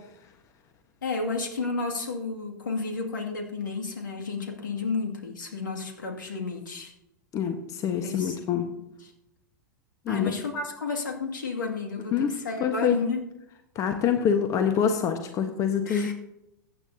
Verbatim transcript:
É, eu acho que no nosso convívio com a independência, né, a gente aprende muito isso, os nossos próprios limites. É, isso, é, isso é muito bom. Ai, Ai, mas foi massa conversar contigo, amiga. Eu vou ter que Uhum, sair foi, agora, foi. né? Tá, tranquilo. Olha, boa sorte. Qualquer coisa tu